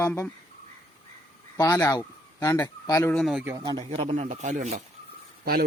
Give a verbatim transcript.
ആകുമ്പം പാലാവും. താണ്ടേ പാൽ ഒഴുകുന്ന നോക്കിയോ, താണ്ടേ ഈ റബ്ബറിനുണ്ടോ പാൽ കണ്ടോ, പാൽ